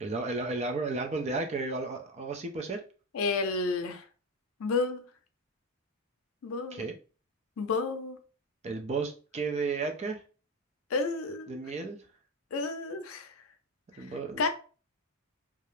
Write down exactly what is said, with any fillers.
El, el, el árbol, el árbol de Ark, algo, algo así puede ser. El... Bo... Bo... ¿Qué? Bo... ¿El bosque de Ark? Uh, ¿De miel? Uh, el bo...